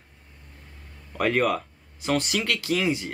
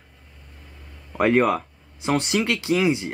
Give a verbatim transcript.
Olha ali, ó. São cinco e quinze.